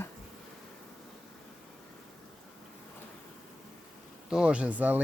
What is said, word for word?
Теж залишимо.